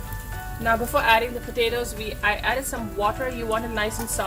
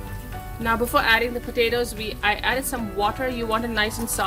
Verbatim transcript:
Now before adding the potatoes, we I added some water. You want it nice and soft.